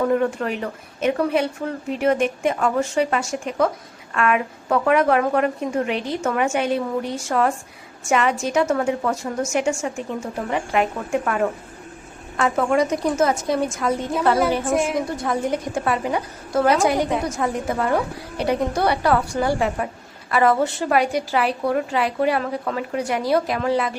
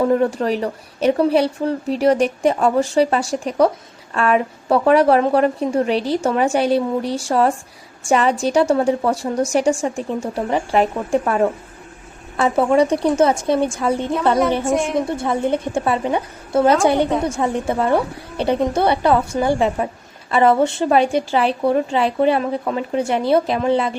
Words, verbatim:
অনুরোধ রইল। এরকম হেল্পফুল ভিডিও দেখতে অবশ্যই পাশে থেকো। আর পকোড়া গরম গরম কিন্তু রেডি। তোমরা চাইলে মুড়ি, সস, চা যেটা তোমাদের পছন্দ সেটার সাথে কিন্তু তোমরা ট্রাই করতে পারো। আর পকোড়াতে কিন্তু আজকে আমি ঝাল দিইনি, কারণ রেহানস কিন্তু ঝাল দিলে খেতে পারবে না। তোমরা চাইলে কিন্তু ঝাল দিতে পারো, এটা কিন্তু একটা অপশনাল ব্যাপার। আর অবশ্যই বাড়িতে ট্রাই করো, ট্রাই করে আমাকে কমেন্ট করে জানিও কেমন লাগলো।